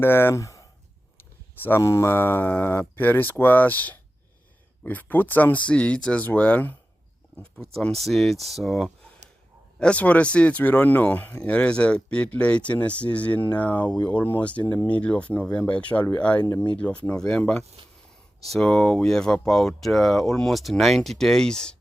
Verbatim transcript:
um, some uh, peri squash. We've put some seeds as well. We've put some seeds. So as for the seeds, we don't know. It is a bit late in the season now. We're almost in the middle of November. Actually, we are in the middle of November. So we have about uh, almost ninety days